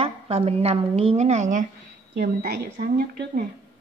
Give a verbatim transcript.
và mình nằm nghiêng cái này nha. Giờ mình tải hiệu sáng nhất trước nè.